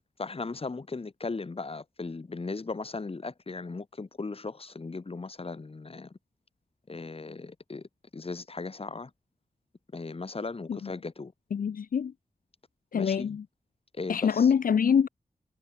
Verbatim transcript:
فاحنا مثلا ممكن نتكلم بقى في ال... بالنسبة مثلا للأكل، يعني ممكن كل شخص نجيب له مثلا آه، آه، إزازة حاجة ساقعة آه، مثلا، وقطع جاتوه. ماشي. ماشي. تمام. آه، احنا بس قلنا كمان